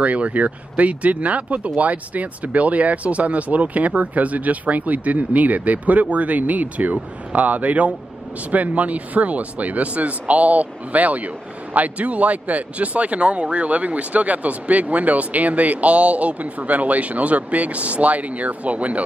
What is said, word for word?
trailer here. They did not put the wide stance stability axles on this little camper because it just frankly didn't need it. They put it where they need to. Uh, they don't spend money frivolously. This is all value. I do like that, just like a normal rear living, we still got those big windows and they all open for ventilation. Those are big sliding airflow windows.